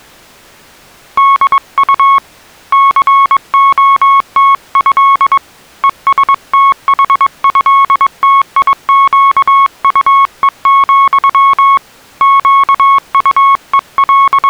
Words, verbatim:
(no speech)